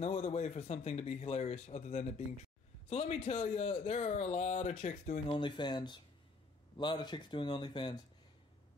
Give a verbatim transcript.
No other way for something to be hilarious other than it being true. So let me tell you, there are a lot of chicks doing OnlyFans. A lot of chicks doing OnlyFans.